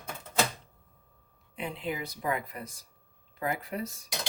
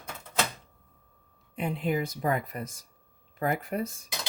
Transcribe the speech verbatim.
And here's breakfast. Breakfast